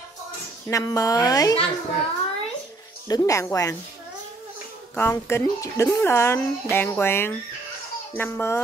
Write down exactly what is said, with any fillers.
Năm mới. Năm mới. Đứng đàng hoàng. Con kính đứng lên đàng hoàng. Năm mới.